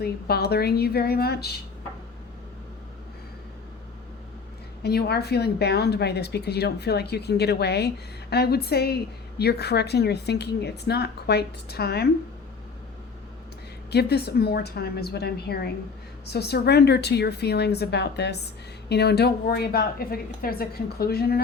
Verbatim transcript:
bothering you very much. And you are feeling bound by this because you don't feel like you can get away. And I would say you're correct in your thinking. It's not quite time. Give this more time is what I'm hearing. So surrender to your feelings about this, you know, and don't worry about if, it, if there's a conclusion or not.